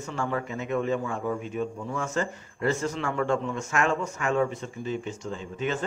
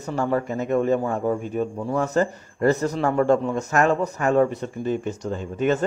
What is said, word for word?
registration number কেনেকৈ উলিয়াই মোৰ আগৰ ভিডিঅ'ত বনোৱা আছে ৰেজিষ্ট্ৰেশ্যন নাম্বাৰটো আপোনালোকে চাই ল'ব চাই লোৱাৰ পিছত কিন্তু এই পেজটোত আহিব ঠিক আছে